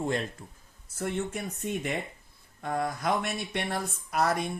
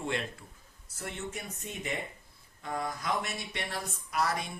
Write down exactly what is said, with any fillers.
two L two. So you can see that uh, how many panels are in